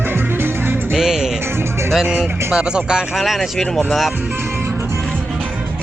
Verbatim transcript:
นี่เป็นเปิดประสบการณ์ครั้งแรกในชีวิตของผมนะครับ